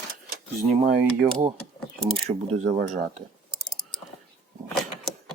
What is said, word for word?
знімаю його, тому що буде заважати.